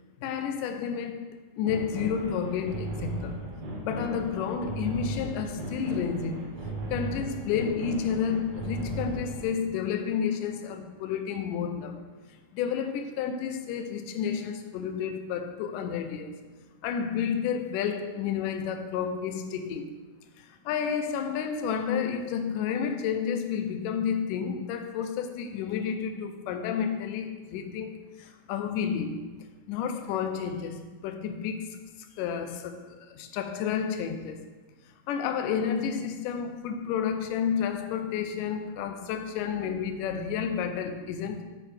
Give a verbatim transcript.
Paris Agreement net zero target, et cetera. But on the ground, emissions are still rising. Countries blame each other. Rich countries say developing nations are polluting more now. Developing countries say rich nations polluted for two hundred years and build their wealth meanwhile the clock is ticking. I sometimes wonder if the climate changes will become the thing that forces the humanity to fundamentally rethink how we live. Not small changes, but the big s- uh, s- structural changes. And our energy system, food production, transportation, construction, maybe the real battle isn't